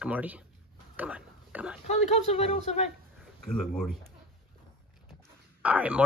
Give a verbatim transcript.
Morty. Come on, come on. Call the cops if I don't survive. Good luck, Morty. All right, Morty.